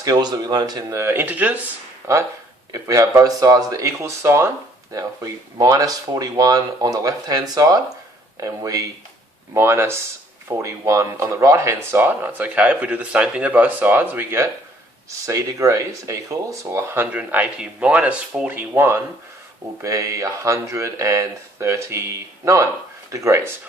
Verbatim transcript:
skills that we learnt in the integers, right? If we have both sides of the equal sign, now if we minus forty-one on the left hand side and we minus forty-one on the right hand side, that's okay. If we do the same thing to both sides, we get c degrees equals, or one hundred eighty minus forty-one will be one hundred thirty-nine degrees.